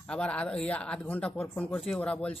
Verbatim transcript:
আবার আধ ঘন্টা পর ফোন করছি, ওরা বলছে